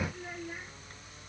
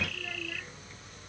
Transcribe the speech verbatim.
(no speech)